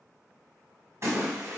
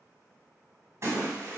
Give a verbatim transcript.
(no speech)